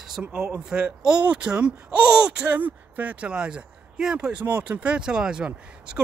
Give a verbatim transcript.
some autumn fer autumn autumn fertiliser. Yeah, I'm putting some autumn fertiliser on. It's good.